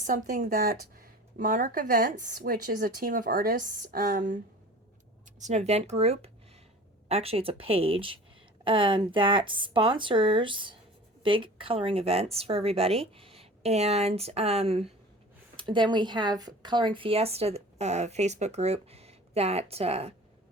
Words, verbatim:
something that Monarch Events, which is a team of artists, um, it's an event group, actually it's a page, um, that sponsors big coloring events for everybody. And um, then we have Coloring Fiesta uh, Facebook group that uh,